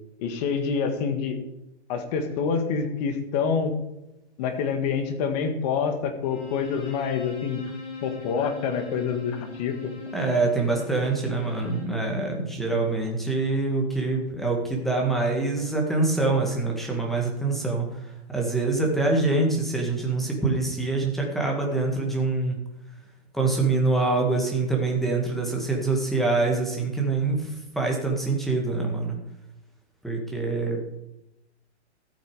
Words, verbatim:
e cheio de, assim, de as pessoas que, que estão naquele ambiente também posta co- coisas mais, assim, fofoca, né? Coisas desse tipo. É, tem bastante, né, mano? É, geralmente o que é o que dá mais atenção, assim, né, o que chama mais atenção. Às vezes até a gente, se a gente não se policia, a gente acaba dentro de um consumindo algo assim também dentro dessas redes sociais, assim, que nem faz tanto sentido, né, mano? Porque